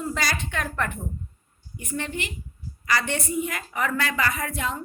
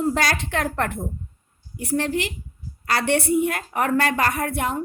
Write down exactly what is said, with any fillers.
तुम बैठ कर पढ़ो, इसमें भी आदेश ही है। और मैं बाहर जाऊं